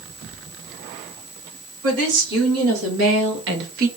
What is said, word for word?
For this union of the male and female